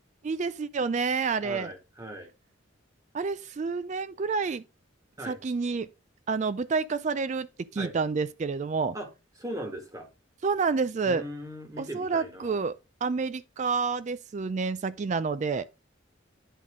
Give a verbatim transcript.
いいですよね、あれ。はい、はい、あれ、数年くらいはい、先にあの舞台化されるって聞いはい。たんですけれども、あ、そうなんですか。そうなんでうーす。ん、見てみおそらたいな。くアメリカで数年先なので、